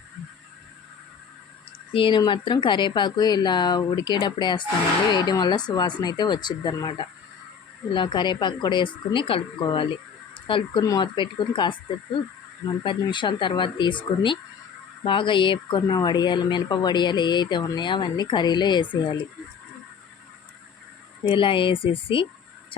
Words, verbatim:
నేను మాత్రం కరివేపాకు ఇలా ఉడికేటప్పుడు వేస్తానండి, వేయడం వల్ల సువాసన అయితే వచ్చిద్ది అనమాట. ఇలా కరివేపాకు కూడా వేసుకుని కలుపుకోవాలి. కలుపుకొని మూత పెట్టుకుని కాసేపు పది నిమిషాల తర్వాత తీసుకుని బాగా వేపుకున్న వడియాలు, మినప వడియాలు ఏవైతే ఉన్నాయో అవన్నీ కర్రీలో వేసేయాలి. ఇలా వేసేసి